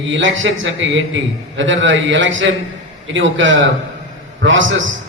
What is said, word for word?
ఈ ఎలక్షన్స్ అంటే ఏంటి, వెదర్ ఈ ఎలక్షన్ ఇది ఒక ప్రాసెస్